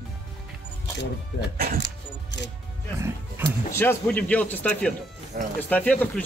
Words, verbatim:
сорок пять. Сейчас будем делать эстафету. Эстафета включается.